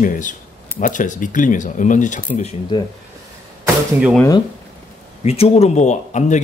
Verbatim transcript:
예술, 마차에서 미끌리면서 얼마든지 작동될 수 있는데 이 같은 경우에는 위쪽으로 뭐 압력이